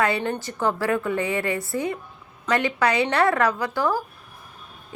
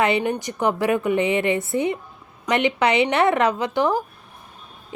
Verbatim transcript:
పైనుంచి కొబ్బరి ఒక లేయర్ వేసి మళ్ళీ పైన రవ్వతో